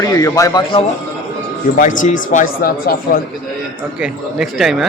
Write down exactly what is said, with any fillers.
You buy baklava? You buy cheese, spice nuts, saffron? Okay, next time, huh?